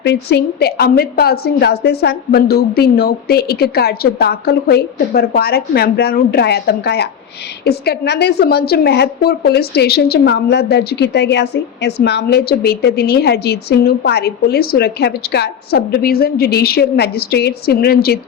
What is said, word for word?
ਪ੍ਰੀਤ ਸਿੰਘ ਤੇ ਅੰਮ੍ਰਿਤਪਾਲ ਸਿੰਘ ਦੱਸਦੇ ਸਨ ਬੰਦੂਕ ਦੀ ਨੋਕ ਤੇ ਇੱਕ ਘਰ 'ਚ ਦਾਖਲ ਹੋਏ ਤੇ ਪਰਿਵਾਰਕ ਮੈਂਬਰਾਂ ਨੂੰ ਡਰਾਇਆ ਧਮਕਾਇਆ। ਇਸ ਘਟਨਾ ਦੇ ਸੰਬੰਧ 'ਚ ਮਹਿਤਪੁਰ ਪੁਲਿਸ ਸਟੇਸ਼ਨ 'ਚ ਮਾਮਲਾ ਦਰਜ ਕੀਤਾ ਗਿਆ ਸੀ। ਇਸ ਮਾਮਲੇ 'ਚ ਬੀਤੇ ਦਿਨੀ ਹਰਜੀਤ ਸਿੰਘ ਨੂੰ ਭਾਰੀ ਪੁਲਿਸ ਸੁਰੱਖਿਆ ਵਿਚਕਾਰ sub division judicial magistrate Simranjeet